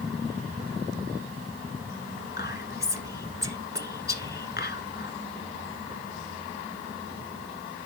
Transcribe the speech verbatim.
are listening to D J Outlaw.